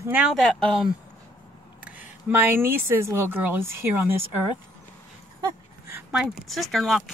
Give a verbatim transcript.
now that um, my niece's little girl is here on this earth, my sister-in-law